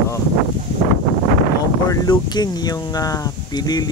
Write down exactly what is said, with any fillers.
Oh. Overlooking yung uh, Pilili